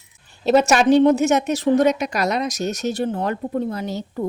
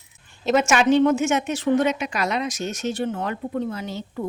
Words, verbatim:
এবার চাটনির মধ্যে যাতে সুন্দর একটা কালার আসে সেই জন্য অল্প পরিমাণে একটু